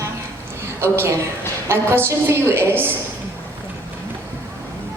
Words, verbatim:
Okay, my question for you is,